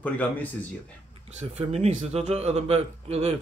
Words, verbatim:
Poligamia si zgjidhi. Se feministët ato edhe me edhe